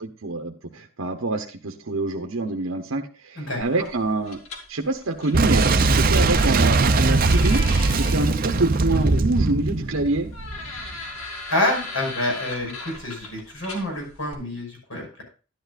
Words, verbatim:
truc pour, heu, pour par rapport à ce qui peut se trouver aujourd'hui en deux mille vingt-cinq, avec D'accord. un je sais pas si tu as connu, mais c'était avec un la souris, c'était un espèce de point rouge au milieu du clavier. Ah! Ah bah, heu, écoute, je l'ai toujours moi le point au milieu du quoi